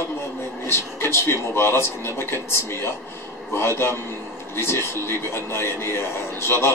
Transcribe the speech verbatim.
ما كانش فيه مباراة، انما كانت تسمية، وهذا اللي تيخلي بان يعني الجدارة